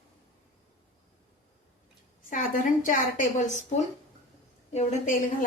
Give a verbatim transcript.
साधारण चार table spoon एवढं तेल घाला.